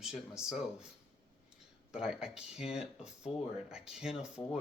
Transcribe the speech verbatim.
shit myself, but I, I can't afford, I can't afford